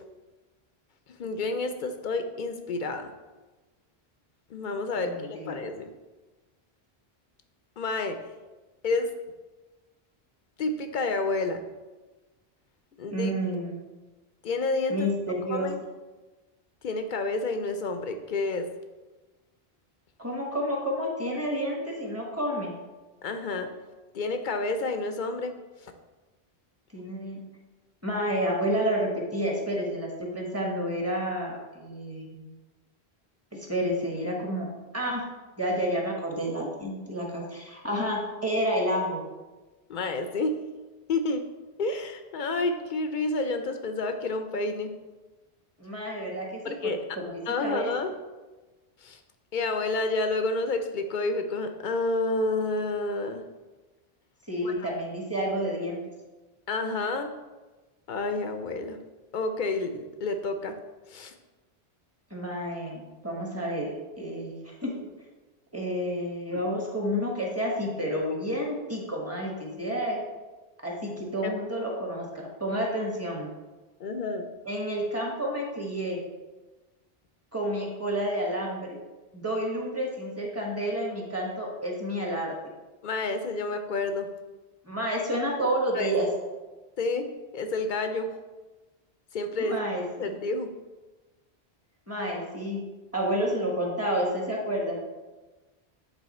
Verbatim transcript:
Yo en esto estoy inspirada. Vamos a ver qué le Ok. parece. Mae, es típica de abuela. Dice, Mm, tiene dientes y no come, misterioso. tiene cabeza y no es hombre. ¿Qué es? ¿Cómo, cómo, cómo tiene dientes y no come? Ajá. Tiene cabeza y no es hombre. Tiene dientes. Mae, abuela la repetía, espérese, la estoy pensando, era, eh, espérese, era como, ah, ya, ya, ya me acordé, la, diente, la cabeza. Ajá, era el ajo. Mae, sí. Ay, qué risa. Yo antes pensaba que era un peine. Mae, ¿verdad que sí? Porque, Por, como dice cabeza. ajá. Y abuela ya luego nos explicó y fue como, ah, Sí, también dice algo de dientes. ajá. Ay, abuela. Ok, le toca. Mae, vamos a ver. eh, eh, vamos con uno que sea así, pero bien tico, mae, que sea así que todo el mundo lo conozca. Ponga atención. Ajá. En el campo me crié con mi cola de alambre. Doy lumbre sin ser candela y mi canto es mi alarde. Ma, ese yo me acuerdo. Mae, suena todos los Pues, días. sí, es el gallo. Siempre es Mae, sí. acertijo. Mae, sí. Abuelo se lo contaba, ¿usted se acuerda?